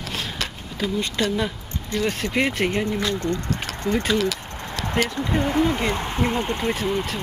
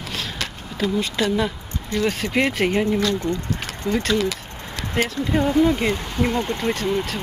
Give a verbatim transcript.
Потому что на велосипеде я не могу вытянуть. Я смотрела, многие не могут вытянуть